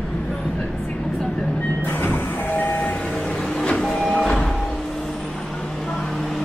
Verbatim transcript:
C'est pour ça.